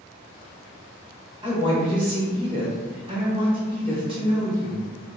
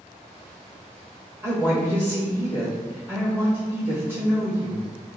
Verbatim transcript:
I want you to see Edith, and I want Edith to know you.